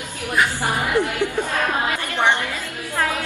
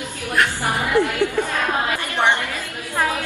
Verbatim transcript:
Barbie. Hi.